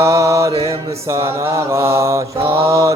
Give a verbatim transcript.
Sharem Sanaga